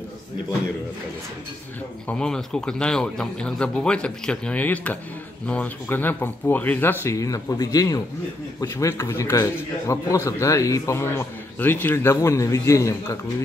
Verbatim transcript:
Не планирую отказываться. По-моему, насколько знаю, там иногда бывает отпечатки, но редко, но насколько знаю, по, по организации, именно по ведению очень редко возникает вопросов, да, и, по-моему, жители довольны ведением, как вы